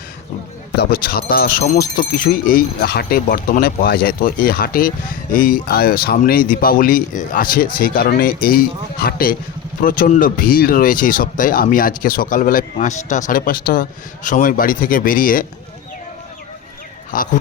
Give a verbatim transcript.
তারপর ছাতা সমস্ত কিছুই এই হাটে বর্তমানে পাওয়া যায়। তো এই হাটে এই সামনেই দীপাবলি আছে, সেই কারণে এই হাটে প্রচণ্ড ভিড় রয়েছে এই সপ্তাহে। আমি আজকে সকালবেলায় পাঁচটা সাড়ে পাঁচটা সময় বাড়ি থেকে বেরিয়ে আখু